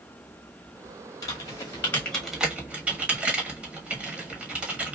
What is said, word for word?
(no speech)